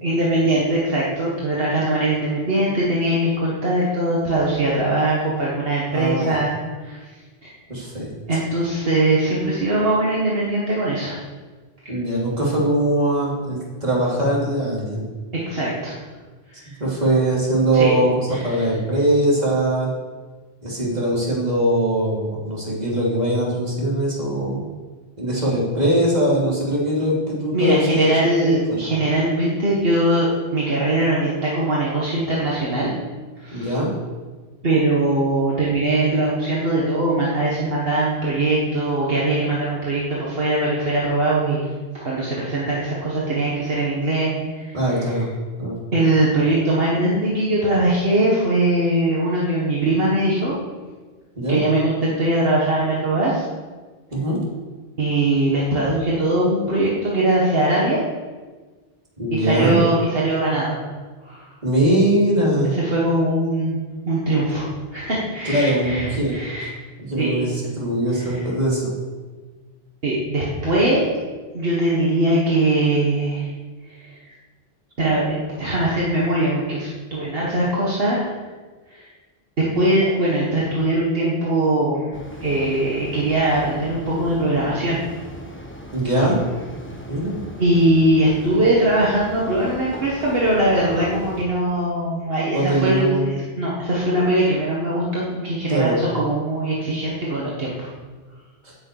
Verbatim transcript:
Independiente, exacto. Tú eras la nuera independiente, tenías mis contactos, traducía trabajo para algunas empresas. Ah, perfecto. Entonces, siempre he sido más o menos independiente con eso. Ya nunca fue como a- el trabajar de alguien. Exacto. Siempre fue Sí, haciendo cosas para la empresa, así traduciendo, no sé qué es lo que vayan a traducir en eso, en eso de empresa, no sé lo que es lo que tú mira, traducías en ese general, momento, ¿no? generalmente yo, mi carrera era orientada como a negocio internacional, ¿Ya? pero terminé traduciendo de todo. ma- A veces mandaban un proyecto o que había que mandar un proyecto por fuera para que fuera aprobado y cuando se presentan esas cosas tenían que ser en inglés. Ah, claro, claro. El proyecto más grande que yo trabajé fue uno que mi prima me dijo, que ¿Ya? ella me contactó, ella trabajaba en Metrobús Ujú. y les traduje todo un proyecto que era hacia Arabia y ¿Ya? salió, y salió ganador. Mira, Ese fue como un, un triunfo. claro, me imagino. Me imagino que Sí, te sientes orgulloso después de eso. sí. Después yo te diría que tra- eh, déjame hacer memoria porque estuve en hartas cosas. Después, bueno, entré a estudiar un tiempo, eh, quería aprender un poco de programación ¿Ya? Mira. y estuve trabajando a prueba en una empresa, pero la verdad como que no, ay, No esa fue el, terminó, es- no, esa fue la pega que menos me gustó porque en general claro. son como muy exigentes con los tiempos.